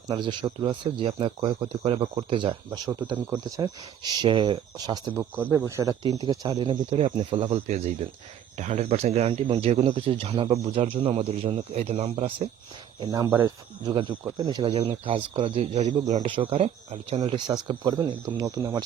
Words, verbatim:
আপনার যে শত্রু আছে, যে আপনার ক্ষয়ক্ষতি করে বা করতে যায় বা শত্রুতা আপনি করতে চায়, সে শাস্তি ভোগ করবে এবং সেটা তিন থেকে চার দিনের ভিতরে আপনি ফলাফল পেয়ে যাবেন। এটা হান্ড্রেড পার্সেন্ট গ্যারান্টি। এবং যে কোনো কিছু জানার বা বোঝার জন্য আমাদের জন্য এই যে নাম্বার আছে, এই নাম্বারে যোগাযোগ করবেন। এছাড়া যে কোনো কাজ করা যাইব গ্যারান্টি সহকারে। আর চ্যানেলটি সাবস্ক্রাইব করবেন, একদম নতুন আমার